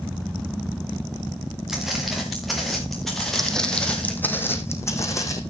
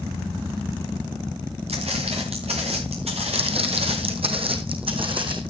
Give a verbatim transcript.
(no speech)